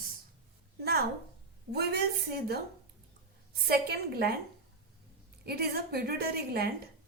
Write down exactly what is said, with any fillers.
Now we will see the second gland. It is a pituitary gland